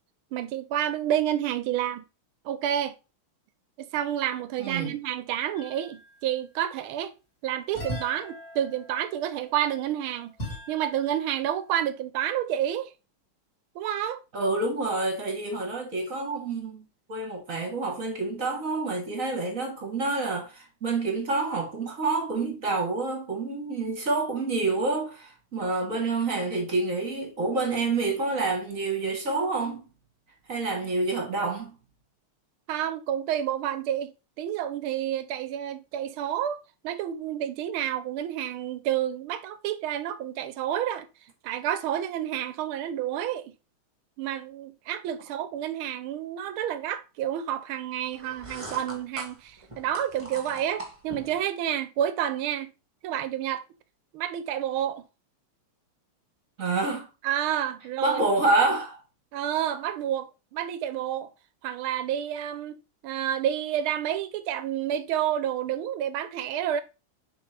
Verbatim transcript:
mà chị qua bên bên ngân hàng chị làm ok, xong làm một thời gian ừ. ngân hàng chán nghỉ, chị có thể làm tiếp kiểm toán. Từ kiểm toán chị có thể qua được ngân hàng, nhưng mà từ ngân hàng đâu có qua được kiểm toán đâu chị, đúng không? Ừ đúng rồi, tại vì hồi đó chị có quen một bạn cũng học bên kiểm toán đó, mà chị thấy bạn đó cũng nói là bên kiểm toán học cũng khó, cũng nhức đầu á, cũng số cũng nhiều á. Mà bên ngân hàng thì chị nghĩ, ủa bên em thì có làm nhiều về số không, hay làm nhiều về hợp đồng? Không, cũng tùy bộ phận chị. Tín dụng thì chạy chạy số, nói chung vị trí nào của ngân hàng trừ back office ra nó cũng chạy số đó, phải có số cho ngân hàng không là nó đuối. Mà áp lực số của ngân hàng nó rất là gấp, kiểu họp hàng ngày, hàng, hàng tuần, hàng đó kiểu kiểu vậy á. Nhưng mà chưa hết nha, cuối tuần nha, thứ bảy chủ nhật bắt đi chạy bộ. Hả? À, rồi. Bắt buộc hả? Ờ, bắt buộc, bắt đi chạy bộ, hoặc là đi um, uh, đi ra mấy cái trạm metro đồ đứng để bán thẻ rồi đó.